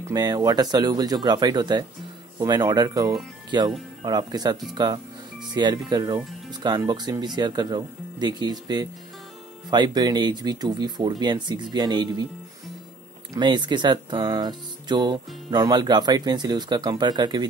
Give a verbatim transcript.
मैं water soluble जो graphite होता है वो मैंने ऑर्डर किया हूँ और आपके साथ उसका शेयर भी कर रहा हूँ, उसका अनबॉक्सिंग भी शेयर कर रहा हूँ। देखिए इस पे five band H B, to be, four B and six B and eight B. मैं इसके साथ जो नॉर्मल ग्राफाइट पेंसिल है उसका कंपेयर करके भी